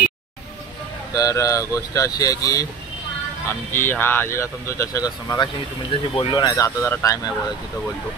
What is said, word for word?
तर गोष्ट अशी आहे की आमची हा आजी का समजो चषक असतो. मगाशी मी तुम्ही जशी बोललो नाही तर आता जरा टाईम आहे बोलायची तर बोलतो.